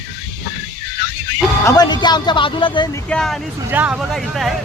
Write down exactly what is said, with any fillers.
आपण निक्या आमच्या बाजूलाच आहे. निक्या आणि सुजा हा बघा इथं आहे.